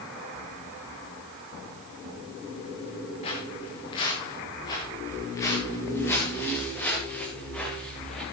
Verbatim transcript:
(no speech)